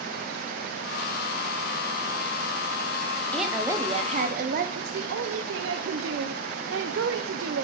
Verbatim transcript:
Aunt Olivia had left. It's the only thing I can do. I'm going to do